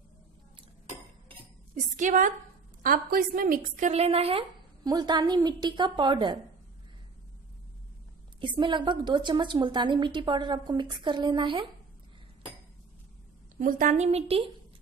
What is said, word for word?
इसके बाद आपको इसमें मिक्स कर लेना है मुल्तानी मिट्टी का पाउडर। इसमें लगभग दो चम्मच मुल्तानी मिट्टी पाउडर आपको मिक्स कर लेना है। मुल्तानी मिट्टी